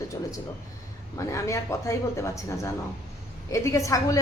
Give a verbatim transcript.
চলেছিল, মানে আমি আর কথাই বলতে পারছি না জানো। এদিকে ছাগলে